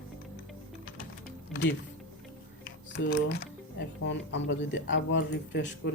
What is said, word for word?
div। So এখন আমরা যদি আবার রিফ্রেশ করি